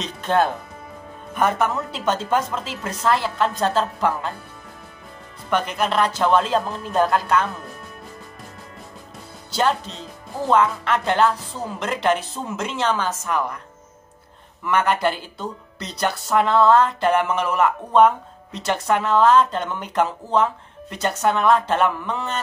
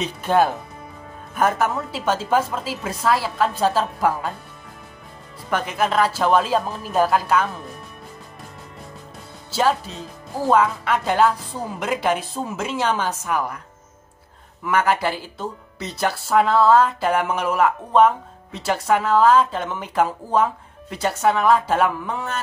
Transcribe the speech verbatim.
Begal. Hartamu tiba-tiba seperti bersayap kan, bisa terbang kan, sebagaikan raja wali yang meninggalkan kamu. Jadi uang adalah sumber dari sumbernya masalah. Maka dari itu bijaksanalah dalam mengelola uang, bijaksanalah dalam memegang uang, bijaksanalah dalam mengatur